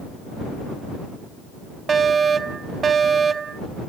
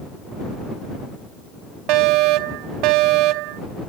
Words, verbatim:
(no speech)